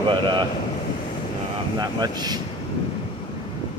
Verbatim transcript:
but uh, um, not much